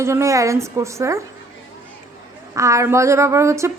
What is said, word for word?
এই জন্যই অ্যারেঞ্জ করছে। আর মজার ব্যাপার হচ্ছে